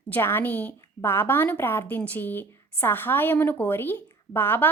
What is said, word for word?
Johnny బాబాను ప్రార్థించి సహాయమును కోరి బాబా